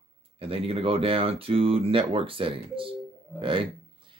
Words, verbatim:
And then you're going to go down to network settings. Okay.